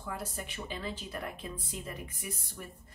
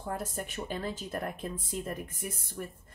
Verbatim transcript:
quite a sexual energy that I can see that exists with